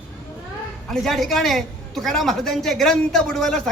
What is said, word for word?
आणि ज्या ठिकाणी तुकाराम महाराजांचे ग्रंथ बुडवायला